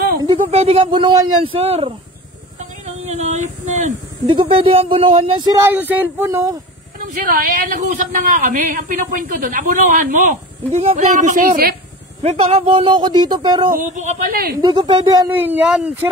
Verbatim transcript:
Hindi ko pwedeng abunuhan yan, sir. Tanginang yan, ayop na yan. Hindi ko pwedeng abunuhan yan. Sira yung cellphone, oh. Anong sira? Eh, nag-uusap na nga kami. Ang pinopoint ko doon, abunuhan mo. Hindi nga pwede, sir. May pangabono ko dito, pero... Bubo ka pala eh. Hindi ko pwede anuhin yan. Sira